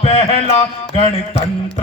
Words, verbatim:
पहला गणतंत्र